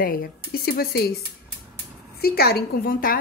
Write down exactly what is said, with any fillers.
ideia. E se vocês ficarem com vontade,